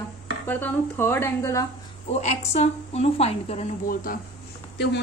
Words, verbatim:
पर तुहानू third angle आ वो एक्स आ उन्होंने फाइंड करन नूं बोलता। तो हुण